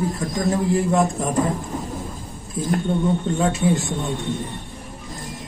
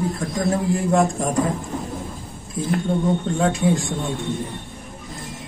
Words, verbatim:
खट्टर ने भी यही बात कहा था कि इन लोगों पर लाठियां इस्तेमाल की जाए।